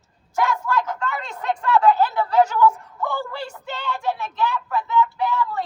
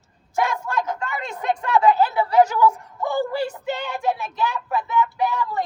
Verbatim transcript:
just like thirty-six other individuals who we stand in the gap for their family.